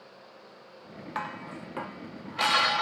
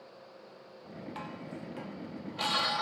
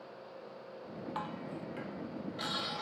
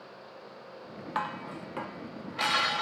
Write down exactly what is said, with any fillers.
(no speech)